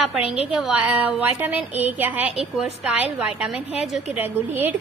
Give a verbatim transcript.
आप पढ़ेंगे कि विटामिन ए क्या है, एक वर्सटाइल विटामिन है जो कि रेगुलेट